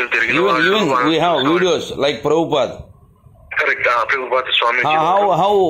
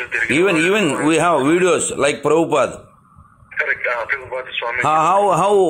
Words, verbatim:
Even even we have videos like Prabhupada. Correct. Uh, Prabhupada Swami. How how how